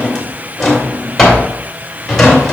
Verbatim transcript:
(no speech)